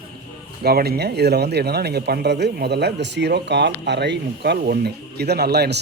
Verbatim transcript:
கவனிங்க. இதில் வந்து என்னென்னா நீங்கள் பண்ணுறது முதல்ல இந்த ஜீரோ, கால், அரை, முக்கால், ஒன்று இதை நல்லா என்ன